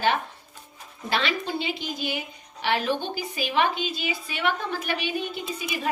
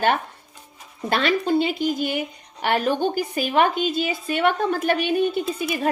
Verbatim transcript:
दान पुण्य कीजिए, लोगों की सेवा कीजिए। सेवा का मतलब ये नहीं कि किसी के घर